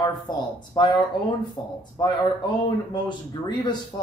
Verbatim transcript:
our faults, by our own faults, by our own most grievous faults.